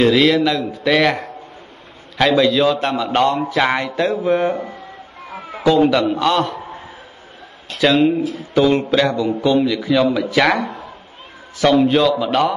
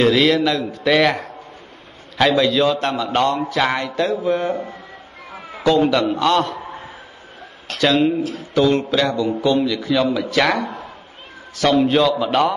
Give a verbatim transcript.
riêng nâng te hay bây giờ ta mà đón trai tới với cung tầng o chẳng tu pre bồng cung việc nhom mà chá xong vô mà đó